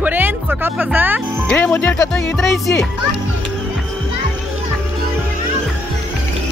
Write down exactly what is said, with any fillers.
Kurenco, ką paza? Gremo dirka tai įtraisi.